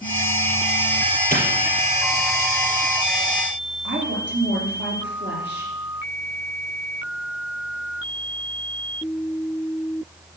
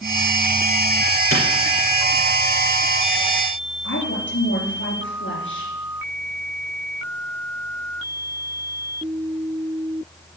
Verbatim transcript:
I want to mortify the flesh.